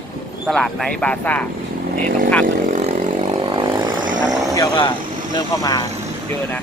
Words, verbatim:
ตลาดไนท์บาซ่านี่ต้องข้ามถนนนักท่องเที่ยวก็เริ่มเข้ามาเยอะนะ